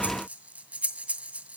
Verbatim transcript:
(no speech)